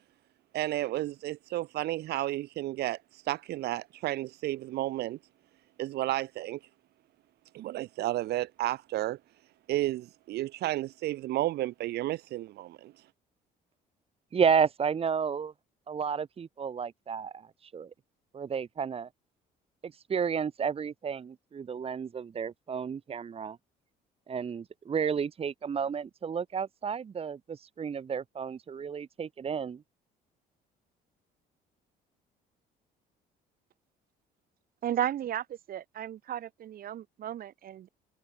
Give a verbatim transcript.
And it was, it's so funny how you can get stuck in that, trying to save the moment, is what I think. What I thought of it after is you're trying to save the moment, but you're missing the moment. Yes, I know a lot of people like that, actually, where they kind of experience everything through the lens of their phone camera and rarely take a moment to look outside the, the screen of their phone to really take it in. And I'm the opposite. I'm caught up in the moment and